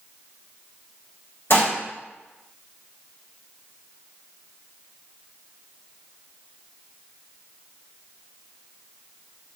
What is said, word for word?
(no speech)